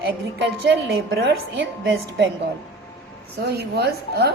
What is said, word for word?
agriculture laborers in West Bengal. So he was a